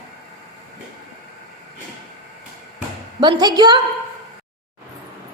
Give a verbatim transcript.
બંધ થઈ ગયો.